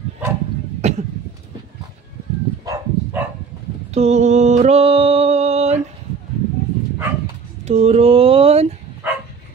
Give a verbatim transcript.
Turun. Turun.